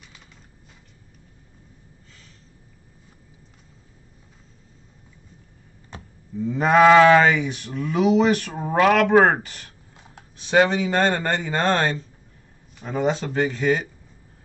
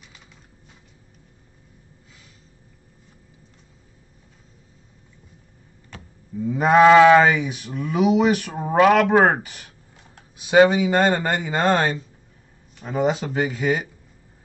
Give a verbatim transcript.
Nice. Lewis Robert. seventy-nine of ninety-nine. I know that's a big hit.